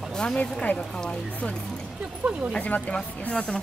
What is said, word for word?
上目遣いが可愛い。そうですね。始まってます。始まってます。